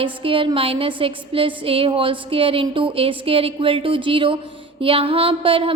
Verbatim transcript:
Square minus x plus A whole square into A square equal to zero. यहाँ पर हम